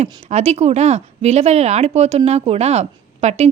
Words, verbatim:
అది కూడా విలవిలలాడిపోతున్నా కూడా పట్టించు